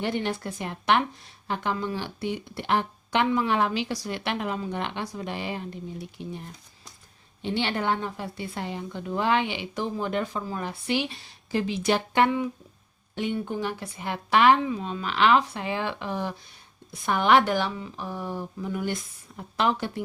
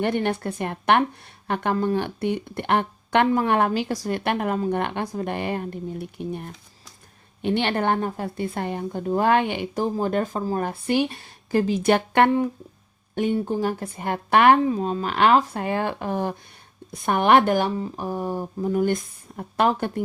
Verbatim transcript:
Dinas Kesehatan akan mengerti, akan mengalami kesulitan dalam menggerakkan sumber daya yang dimilikinya. Ini adalah novelty saya yang kedua, yaitu model formulasi kebijakan lingkungan kesehatan. Mohon maaf saya eh, salah dalam eh, menulis atau ketinggalan